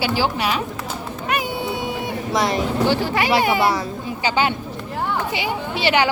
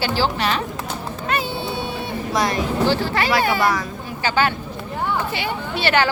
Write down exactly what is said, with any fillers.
กันยกนะไม่ go to Thailand กลับบ้านกลับบ้านโอเคพี่ยดา